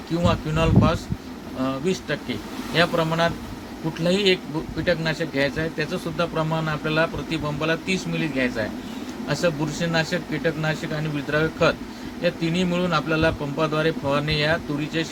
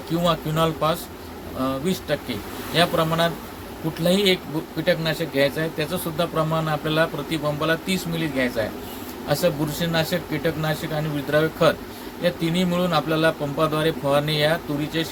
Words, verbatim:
किंवा क्युनॉल पास वीस टक्के या प्रमाणात कुठलंही एक कीटकनाशक घ्यायचं आहे. त्याचं सुद्धा प्रमाण आपल्याला प्रतिबंबाला तीस मिली घ्यायचं आहे. असं बुरशीनाशक, कीटकनाशक आणि विद्राव्य खत या तिन्ही मिळून आपल्याला पंपाद्वारे फवारणी या तुरीचे